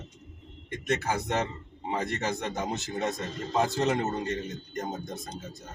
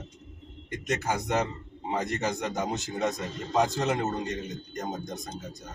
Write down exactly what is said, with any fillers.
इथले खासदार माजी खासदार दामू शिंगडा साहेब हे पाच वेळा निवडून गेलेले आहेत या मतदारसंघाच्या